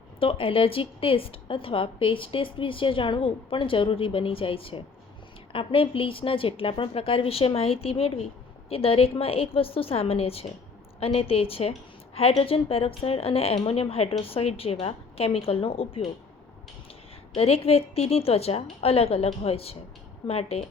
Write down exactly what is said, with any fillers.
તો allergic test અથવા patch test વિશે જાણવું પણ જરૂરી બની જાય છે. આપણે બ્લીચના જેટલા પણ પ્રકાર વિશે માહિતી મેળવી તે દરેકમાં એક વસ્તુ સામાન્ય છે અને તે છે હાઇડ્રોજન પેરોક્સાઇડ અને એમોનિયમ હાઇડ્રોક્સાઇડ જેવા કેમિકલનો ઉપયોગ. દરેક વ્યક્તિની ત્વચા અલગ અલગ હોય છે, માટે